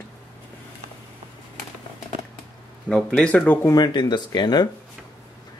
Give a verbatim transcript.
Now place a document in the scanner